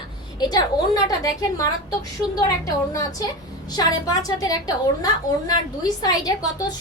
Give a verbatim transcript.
এটার ওড়নাটা দেখেন মারাত্মক সুন্দর একটা ওড়না আছে, সাড়ে পাঁচ হাতের একটা ওড়না। ওড়নার দুই সাইডে কত